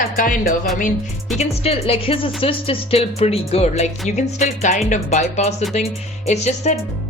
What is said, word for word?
kind of. I mean, he can still, like, his assist is still pretty good. Like, you can still kind of bypass the thing. It's just that